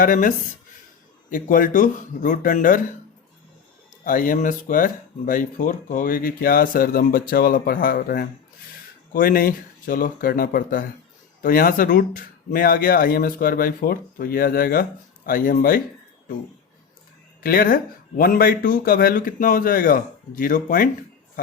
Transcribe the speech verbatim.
R M S equal to root under I am square by four. कहोगे कि क्या sir हम बच्चा वाला पढ़ा रहे हैं, कोई नहीं, चलो करना पड़ता है। तो यहाँ से रूट में आ गया I am square by four, तो ये आ जाएगा I am by two. Clear है। वन बाई टू का वैल्यू कितना हो जाएगा, जीरो पॉइंट